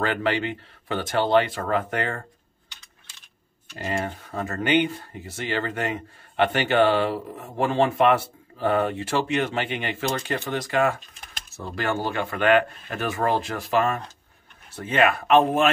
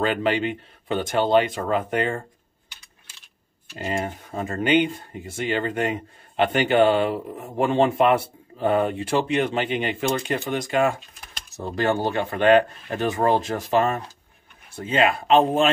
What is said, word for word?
red maybe for the tail lights are right there. And underneath, you can see everything. I think uh, one one five uh, Utopia is making a filler kit for this guy. So be on the lookout for that. That does roll just fine. So yeah, I like